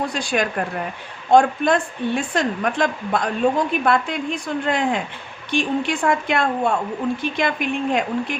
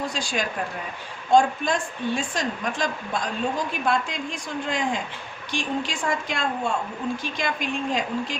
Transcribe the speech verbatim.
से शेयर कर रहा है, और प्लस लिसन मतलब लोगों की बातें भी सुन रहे हैं कि उनके साथ क्या हुआ, उनकी क्या फीलिंग है, उनके